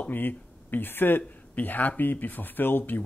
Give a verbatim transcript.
me be fit, be happy, be fulfilled, be